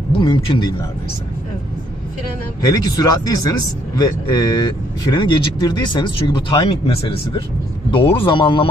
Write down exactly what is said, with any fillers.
Bu mümkün değil neredeyse. Evet. Frene... Hele ki süratliyseniz ve e, freni geciktirdiyseniz, çünkü bu timing meselesidir. Doğru zamanlama